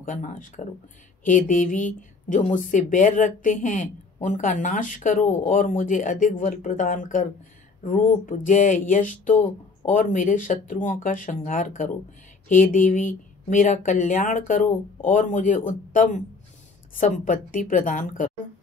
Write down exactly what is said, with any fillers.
का नाश करो। हे देवी, जो मुझसे बैर रखते हैं उनका नाश करो और मुझे अधिक बल प्रदान कर रूप, जय, यश तो और मेरे शत्रुओं का संहार करो। हे देवी, मेरा कल्याण करो और मुझे उत्तम संपत्ति प्रदान करो।